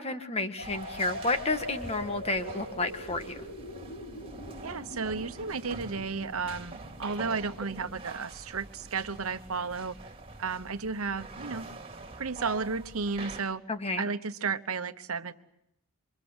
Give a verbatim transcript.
Information here. What does a normal day look like for you? Yeah, so usually my day to day, um, although I don't really have like a, a strict schedule that I follow, um, I do have, you know, pretty solid routine. So I Okay. like to start by like seven